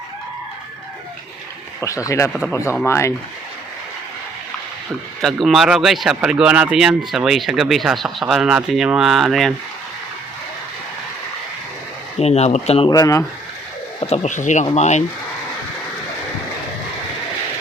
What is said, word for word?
Tapos na sila, patapos na kumain. Pag umaraw guys, paliguan natin yan. Sabay sa gabi, sasaksakan na natin yung mga ano yan. Yan, nabot na ng ulan, no? Patapos na silang kumain.